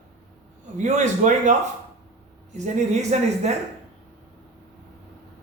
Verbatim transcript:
view is going off. Is any reason is there?